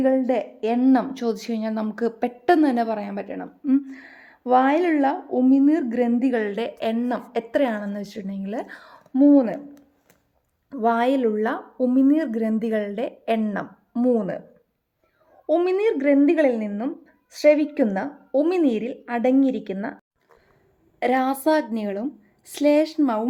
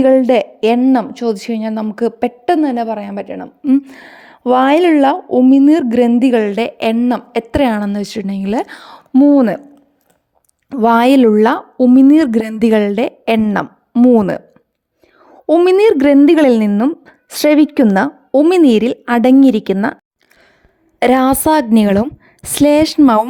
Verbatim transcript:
കളുടെ എണ്ണം ചോദിച്ചു കഴിഞ്ഞാൽ നമുക്ക് പെട്ടെന്ന് തന്നെ പറയാൻ പറ്റണം. വായിലുള്ള ഉമിനീർ ഗ്രന്ഥികളുടെ എണ്ണം എത്രയാണെന്ന് വെച്ചിട്ടുണ്ടെങ്കിൽ മൂന്ന്. വായിലുള്ള ഉമിനീർ ഗ്രന്ഥികളുടെ എണ്ണം മൂന്ന്. ഉമിനീർ ഗ്രന്ഥികളിൽ നിന്നും സ്രവിക്കുന്ന ഉമിനീരിൽ അടങ്ങിയിരിക്കുന്ന രാസാഗ്നികളും ശ്ലേഷ്മവും